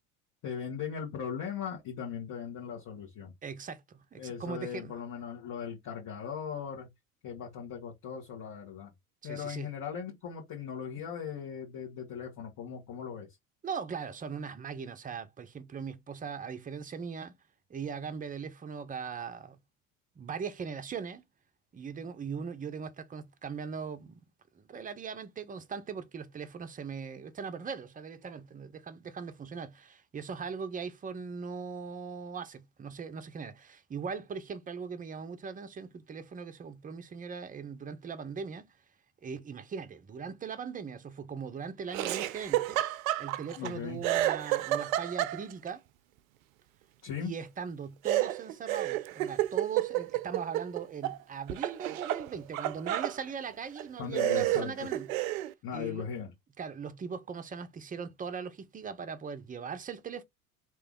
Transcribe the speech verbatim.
Te venden el problema y también te venden la solución. Exacto, ex- como Eso te de, dije. por lo menos, lo del cargador, que es bastante costoso, la verdad. Sí, sí, Pero en sí. general, en, como tecnología de, de, de teléfono, ¿cómo, cómo lo ves? No, claro, son unas máquinas. O sea, por ejemplo, mi esposa, a diferencia mía, ella cambia de teléfono cada varias generaciones. Y yo tengo, y uno, yo tengo que estar con- cambiando relativamente constante porque los teléfonos se me echan a perder, o sea, directamente, ¿no? dejan, dejan de funcionar. Y eso es algo que iPhone no hace, no se, no se genera. Igual, por ejemplo, algo que me llamó mucho la atención, que un teléfono que se compró mi señora en, durante la pandemia, eh, imagínate, durante la pandemia, eso fue como durante el año dos mil veinte, el teléfono Ok. tuvo una, una falla crítica y Sí, estando todos encerrados, onda, todos, eh, estamos hablando en abril de dos mil veinte, cuando nadie salía a la calle y no había ni una pandemia, persona exacto. caminando. Nadie, Eh, lo- imagina. claro, los tipos, ¿cómo se llama? Te hicieron toda la logística para poder llevarse el teléfono